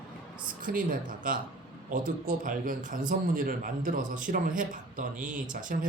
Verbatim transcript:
스크린에다가 어둡고 밝은 간섭 무늬를 만들어서 실험을 해봤더니 자 실험